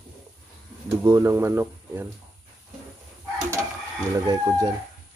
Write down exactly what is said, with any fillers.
dugo ng manok. Yan. Nilagay ko dyan.